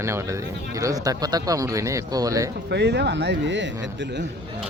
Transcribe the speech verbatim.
పడ్డది ఈరోజు తక్కువ తక్కువ అమ్ముడు పోయినాయి ఎక్కువ పోలే.